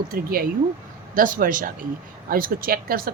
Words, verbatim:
पुत्र की आयु दस वर्ष आ गई है। अब इसको चेक कर सकते